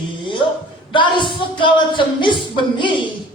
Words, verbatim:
dari segala jenis benih